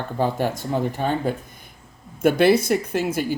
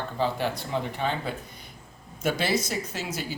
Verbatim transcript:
talk about that some other time, but the basic things that you